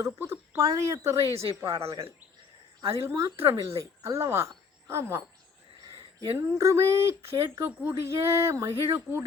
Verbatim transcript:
புது பழைய திரை இசை பாடல்கள், அதில் மாற்றமில்லை அல்லவா? ஆமாம், என்றுமே கேட்கக்கூடிய மகிழக்கூடிய